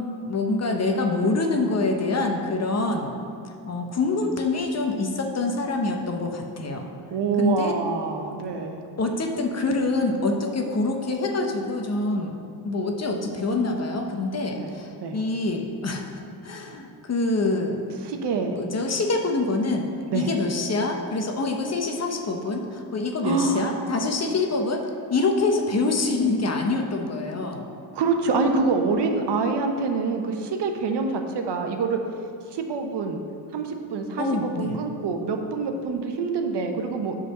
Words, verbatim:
뭔가 내가 모르는 거에 대한 그런 어, 궁금증이 좀 있었던 사람이었던 것 같아요. 근데 우와. 네. 어쨌든 글은 어떻게 그렇게 해가지고 좀 뭐 어찌 어찌 배웠나 봐요. 근데 네. 이 그 시계 뭐죠? 시계 보는 거는 네. 이게 몇 시야? 그래서 어 이거 세 시 사십오 분, 어 이거 몇 시야? 다섯 시 십오 분 이렇게 해서 배울 수 있는 게 아니었던 거예요. 그렇죠. 아니 그거 어린 아이한테는 그 시계 개념 자체가 이거를 십오 분, 삼십 분, 사십오 분 어, 네. 끊고 몇 분 몇 분도 힘든데 그리고 뭐